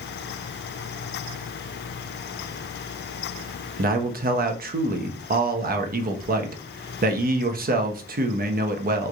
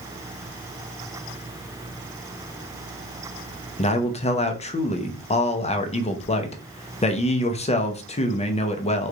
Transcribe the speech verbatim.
And I will tell out truly all our evil plight, that ye yourselves too may know it well.